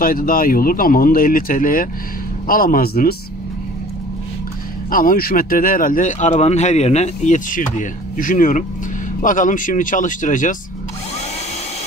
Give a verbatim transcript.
olsaydı daha iyi olurdu ama onu da elli TL'ye alamazdınız. Ama üç metrede herhalde arabanın her yerine yetişir diye düşünüyorum. Bakalım şimdi çalıştıracağız.